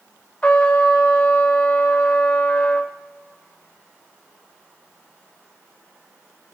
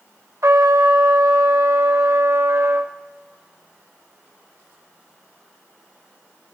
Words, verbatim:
(no speech)